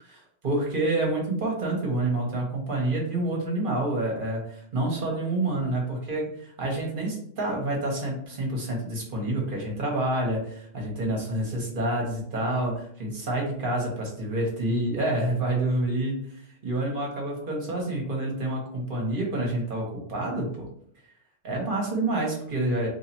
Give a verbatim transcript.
Porque é muito importante o animal ter uma companhia de um outro animal, é, é, não só de um humano, né? Porque a gente nem tá, vai estar sempre cem por cento disponível, porque a gente trabalha, a gente tem nossas necessidades e tal, a gente sai de casa para se divertir, é, vai dormir, e o animal acaba ficando sozinho. E quando ele tem uma companhia, quando a gente tá ocupado, pô, é massa demais, porque